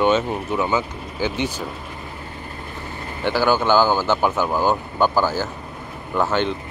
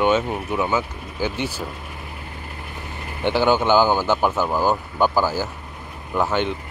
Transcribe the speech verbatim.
No es un Duramax, es diésel. Esta creo que la van a mandar para El Salvador, va para allá. La Hilux.